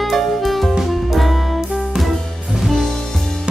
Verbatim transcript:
(no speech)